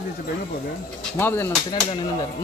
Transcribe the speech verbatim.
Mau apa dengan sinar dan ini